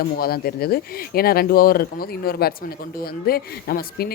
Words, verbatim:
மூவாக தான் தெரிஞ்சது. ஏன்னா ரெண்டு ஓவர் இருக்கும்போது இன்னொரு பேட்ஸ்மேனை கொண்டு வந்து நம்ம ஸ்பின்னு